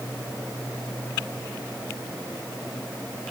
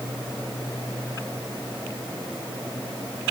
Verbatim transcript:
(no speech)